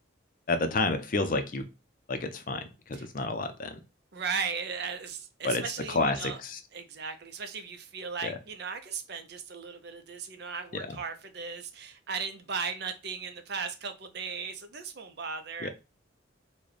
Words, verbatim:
At the time, it feels like you like it's fine because it's not a lot then. Right. As, But it's the especially, you know, classics. exactly. Especially if you feel like, Yeah. you know, I could spend just a little bit of this. You know, I worked Yeah. hard for this. I didn't buy nothing in the past couple of days, so this won't Yeah. bother.